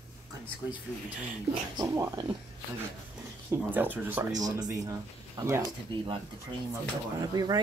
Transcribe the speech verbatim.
Couldn't squeeze through between you guys. Come on. Okay. Well, that's just where you want to be, huh? I yeah. like to be like the cream of the world. I'll be right